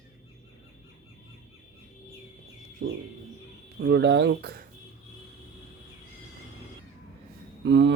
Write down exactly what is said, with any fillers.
पूर्णांक